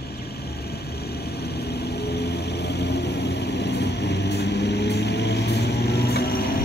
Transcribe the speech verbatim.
(no speech)